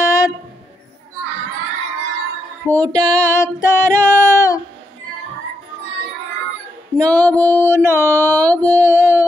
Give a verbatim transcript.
ফোঁটা তারা নব নব